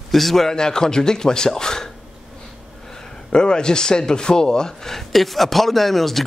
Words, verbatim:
This is where I now contradict myself. Remember I just said before, if a polynomial is